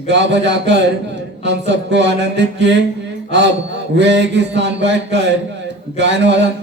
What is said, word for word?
गा बजाकर हम सबको आनंदित किए। अब वे एक स्थान बैठकर गायन वादन